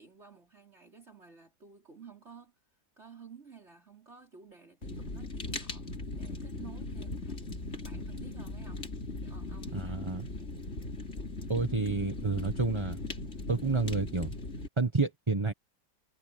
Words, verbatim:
chuyện qua một hai ngày cái xong rồi là tôi cũng không có có hứng hay là không có chủ đề để tiếp tục nói chuyện với họ để kết nối thêm bạn thân thiết hơn ấy không? Còn ông à, tôi thì ừ, nói chung là tôi cũng là người kiểu thân thiện hiền lành,